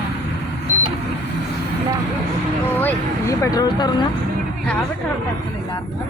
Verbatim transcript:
ഈ പെട്രോൾ തുറന്ന ആ പെട്രോൾ തുറക്കുന്നില്ല.